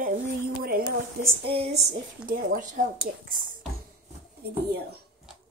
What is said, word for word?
You wouldn't know what this is if you didn't watch Hell Kicks video.